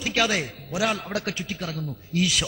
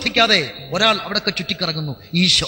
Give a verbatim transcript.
പ്രാർത്ഥിക്കാതെ ഒരാൾ അവിടെയൊക്കെ ചുറ്റിക്കറങ്ങുന്നു. ഈശോ